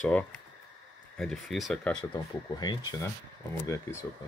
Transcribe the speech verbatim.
Só é difícil, a caixa está um pouco corrente, né? Vamos ver aqui se eu consigo.